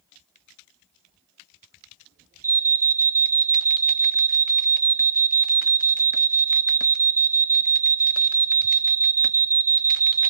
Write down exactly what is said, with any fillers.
(no speech)